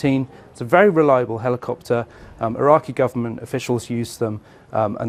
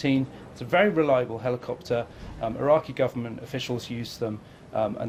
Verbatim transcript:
It's a very reliable helicopter. Um, Iraqi government officials use them um, and